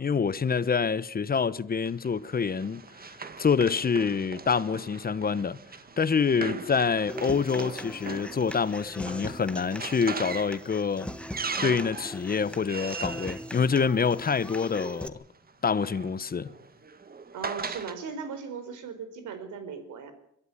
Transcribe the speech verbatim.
因为我现在在学校这边做科研，做的是大模型相关的，但是在欧洲其实做大模型你很难去找到一个对应的企业或者岗位，因为这边没有太多的大模型公司。哦，是吗？现在大模型公司是不是基本上都在美国呀？